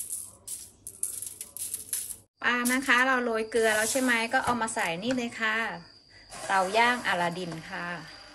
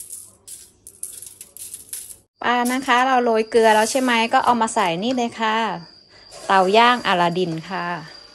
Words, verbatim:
ปลานะคะเราโรยเกลือแล้วใช่ไหมก็เอามาใส่นี่เลยค่ะเตาย่างอลาดินค่ะ